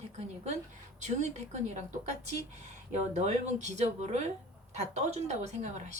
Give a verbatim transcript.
테크닉은 중위 테크닉이랑 똑같이 이 넓은 기저부를 다 떠준다고 생각을 하시면